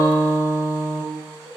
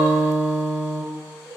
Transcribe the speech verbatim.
(no speech)